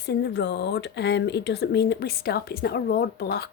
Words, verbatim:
in the road. Um, it doesn't mean that we stop. It's not a roadblock.